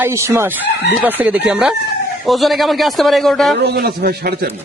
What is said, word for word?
বাইশ মাস দুই পাশ থেকে দেখি আমরা। ওজনে কেমন কি আসতে পারে এই গরুটা? ওজন আছে ভাই সাড়ে চার মণ।